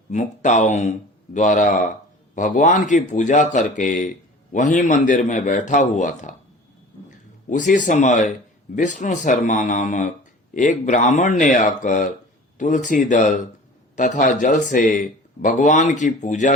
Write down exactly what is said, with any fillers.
मुक्ताओं द्वारा भगवान की पूजा करके वहीं मंदिर में बैठा हुआ था। उसी समय विष्णु शर्मा नामक एक ब्राह्मण ने आकर तुलसी दल तथा जल से भगवान की पूजा